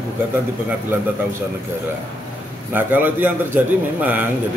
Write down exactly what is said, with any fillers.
gugatan di Pengadilan Tata Usaha Negara. Nah, kalau itu yang terjadi memang jadi